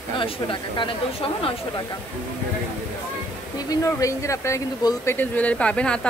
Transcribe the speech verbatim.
নয়শো টাকা, কানের দুল সহ নয়শো টাকা। বিভিন্ন রেঞ্জের আপনারা কিন্তু গোল্ড প্লেটের জুয়েলারি পাবেন। আর